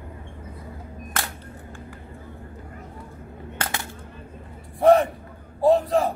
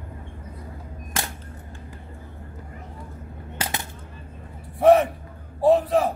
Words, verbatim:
Tüfek! Omza!